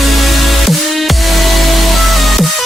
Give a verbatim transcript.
(no speech)